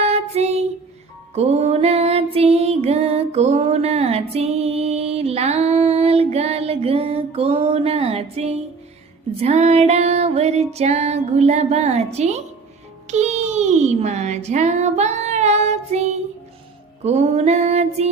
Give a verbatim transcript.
कोणाचे ग कोणाचे लाल गाल ग कोणाचे झाडावरच्या गुलाबाचे की माझ्या बाळाचे कोणाचे